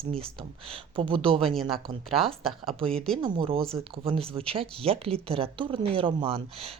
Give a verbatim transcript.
змістом, побудовані на контрастах або єдиному розвитку, вони звучать як літературний роман,